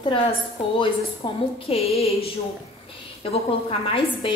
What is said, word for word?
outras coisas como queijo. Eu vou colocar mais bacon.